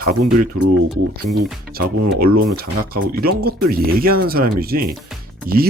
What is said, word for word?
자본들이 들어오고 중국 자본 언론을 장악하고 이런 것들을 얘기하는 사람이지 이